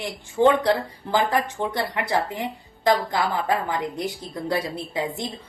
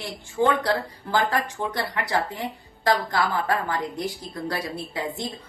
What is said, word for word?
छोड़कर मरकज छोड़कर हट जाते हैं, तब काम आता है हमारे देश की गंगा जमनी तहजीब